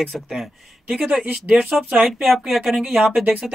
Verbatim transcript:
देख सकते हैं। ठीक है, तो इस डेट्स ऑफ साइट पे आप क्या करेंगे, यहाँ पे देख सकते हैं